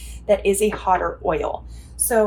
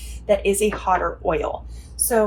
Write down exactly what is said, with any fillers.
that is a hotter oil. So